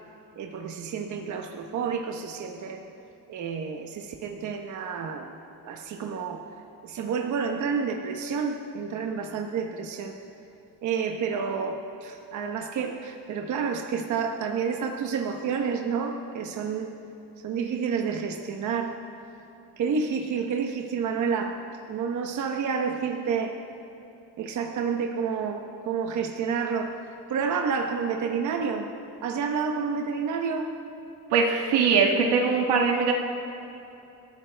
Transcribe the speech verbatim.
eh, porque se sienten claustrofóbicos, se sienten, eh, se sienten uh, así como, se vuelven, bueno, entran en depresión, entran en bastante depresión. Eh, pero además que, pero claro, es que está, también están tus emociones, ¿no? Que son, son difíciles de gestionar. Qué difícil, qué difícil, Manuela. No, no sabría decirte exactamente cómo, cómo gestionarlo. Prueba a hablar con un veterinario. ¿Has ya hablado con un veterinario? Pues sí, es que tengo un par de amigas